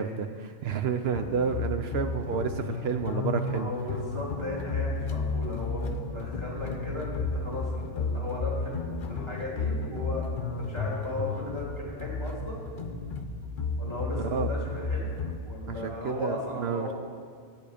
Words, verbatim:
ده يعني انا ده انا مش فاهم هو لسه في الحلم ولا بره ما الحلم. هو بالظبط هي هي دي مقولة، هو دخلك كده ان انت خلاص انت اولا في في الحاجة دي، وهو مش عارف هو كل ده كان حلم اصلا ولا هو لسه ما اه بدأش في الحلم، عشان ولا هو كده اصلا ما مش هو